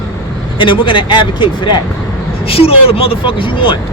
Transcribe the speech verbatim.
And then we're gonna advocate for that. Shoot all the motherfuckers you want.